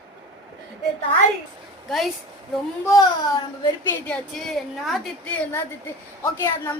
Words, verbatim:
Guys ரொம்ப நம்ம வெறுப்பேத்தியாச்சு. என்ன திட்டு என்ன திட்டு. ஓகே அது நம்ம